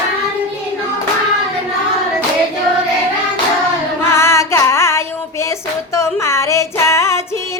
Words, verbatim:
ગાયું ભેંસું તો મારે જાજી